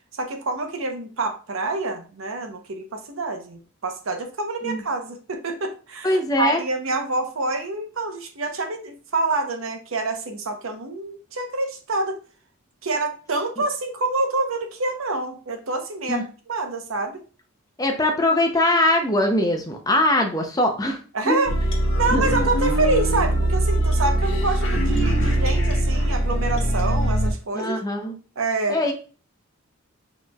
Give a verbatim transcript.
Só que como eu queria vir pra praia, né, eu não queria ir pra cidade. Pra cidade eu ficava na minha Hum. casa. Pois Aí é. a minha avó foi, não, a gente já tinha me falado, né, que era assim, só que eu não tinha acreditado que era tanto assim como eu tô vendo que é, não. Eu tô assim meio abismada, sabe? É para aproveitar a água mesmo. A água só. Não, mas eu tô até feliz, sabe? Porque assim, tu sabe que eu não gosto muito de, de gente, assim, aglomeração, essas coisas. Aham. É, É,